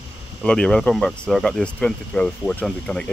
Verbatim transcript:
Hello there, welcome back. So I got this twenty twelve Ford Transit Connect